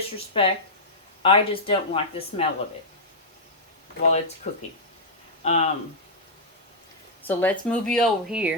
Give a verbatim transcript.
disrespect. I just don't like the smell of it while it's cooking. Um, so let's move you over here.